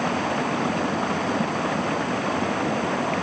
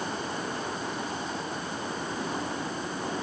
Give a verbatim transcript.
(no speech)